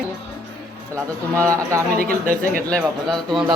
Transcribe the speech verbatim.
चला आता तुम्हाला आता आम्ही देखील दर्शन घेतलंय बापाचं. आता तुम्हाला